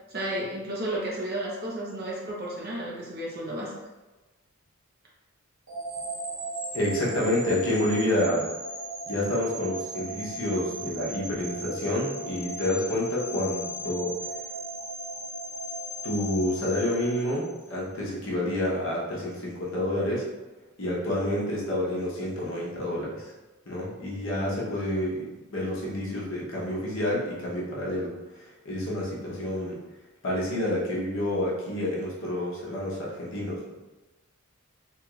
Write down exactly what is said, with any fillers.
O sea, incluso lo que ha subido las cosas no es proporcional a lo que subió el sueldo básico. Exactamente, aquí en Bolivia ya estamos con los indicios de la hiperinflación y te das cuenta cuando tu salario mínimo antes equivalía a trescientos cincuenta dólares y actualmente está valiendo ciento noventa dólares, ¿no? Y ya se puede ver los indicios de cambio oficial y cambio paralelo. Es una situación parecida a la que vivió aquí en nuestros hermanos argentinos.